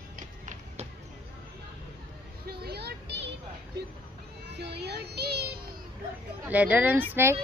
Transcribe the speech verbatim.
Show your teeth. Show your teeth. Ladder and snake.